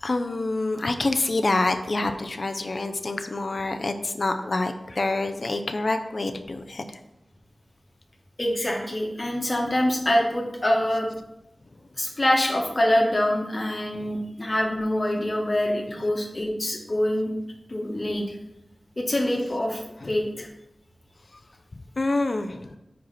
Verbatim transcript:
Um, I can see that you have to trust your instincts more. It's not like there's a correct way to do it. Exactly. And sometimes I'll put a splash of color down and have no idea where it goes. It's going to lead. It's a leap of faith. Mm.